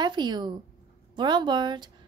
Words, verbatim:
have you? Brown bird